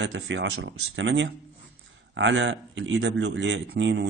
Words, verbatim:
ثلاثة في عشرة أس ثمانية على ال إي دبليو اللي هي اتنين